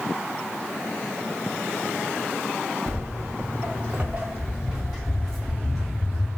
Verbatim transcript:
(no speech)